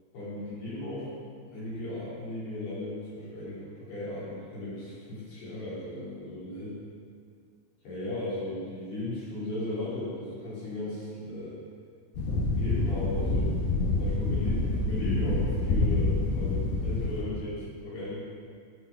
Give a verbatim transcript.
Ähm, die leben auch. Einige Arten leben hierzulande, zum Beispiel einige Papageiarten, die können ja bis fünfzig Jahre alt werden. Also, äh, ja, ja, also die leben schon sehr, sehr lange. Also du kannst ein ganzes äh, Leben haben. Also manchmal überleben, überleben ja auch viele ähm, ältere Papageien.